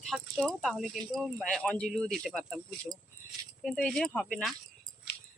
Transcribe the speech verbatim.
থাকতো তাহলে কিন্তু অঞ্জলিও দিতে পারতাম পুজো, কিন্তু এই যে হবে না।